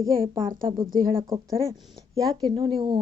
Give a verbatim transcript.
ಗೆ ಪಾರ್ಥ ಬುದ್ಧಿ ಹೇಳಕ್ ಹೋಗ್ತಾರೆ. ಯಾಕಿನ್ನು ನೀವು